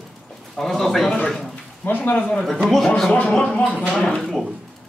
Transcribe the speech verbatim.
А можно уходить? Можно на разворот? Так мы можем, можем, можем, можем, можем, можем, можем.